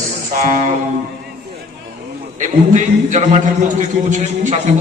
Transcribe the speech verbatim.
এই মুহূর্তে যারা মাঠে উপস্থিত হয়েছে সাথে